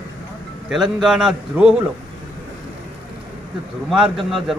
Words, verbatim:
తెలంగాణ ద్రోహులు దుర్మార్గంగా జరుగు